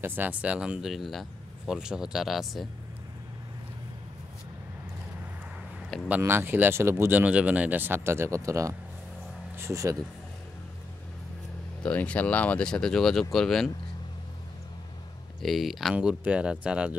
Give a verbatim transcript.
কাছে আছে আলহামদুলিল্লাহ, ফলসহ চারা আছে। একবার না খেলে আসলে বোঝানো যাবে না এটা স্বাদটা যে কতটা সুস্বাদু। তো ইনশাল্লাহ আমাদের সাথে যোগাযোগ করবেন এই আঙ্গুর পেয়ারার চারার